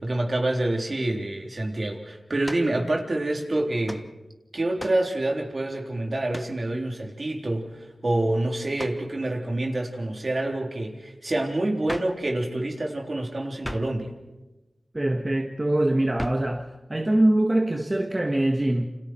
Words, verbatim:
lo que me acabas de decir, eh, Santiago. Pero dime, aparte de esto, eh, ¿qué otra ciudad me puedes recomendar? A ver si me doy un saltito, o no sé, tú qué me recomiendas conocer algo que sea muy bueno que los turistas no conozcamos en Colombia. Perfecto, oye, mira, o sea, hay también un lugar que es cerca de Medellín.